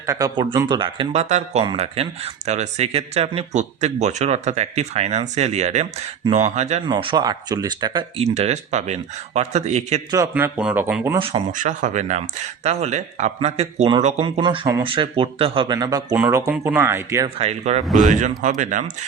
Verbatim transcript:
টাকা পর্যন্ত রাখেন বা তার কম রাখেন, তাহলে সেক্ষেত্রে আপনি প্রত্যেক বছর অর্থাৎ একটি ফাইন্যান্সিয়াল ইয়ারে ন হাজার নশো আটচল্লিশ টাকা ইন্টারেস্ট পাবেন। অর্থাৎ এক্ষেত্রেও আপনার কোনো রকম কোনো সমস্যা হবে না। তাহলে আপনাকে কোনো রকম কোনো সমস্যায় পড়তে হবে না বা কোনো রকম কোনো আইটিআর ফাইল করার প্রয়োজন হবে না।